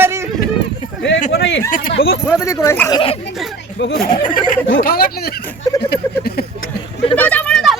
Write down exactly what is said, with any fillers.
ए कोण आहे बघू कोण तरी कोण आहे बघू